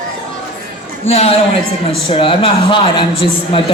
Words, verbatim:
No, I don't want to take my shirt off. I'm not hot, I'm just, my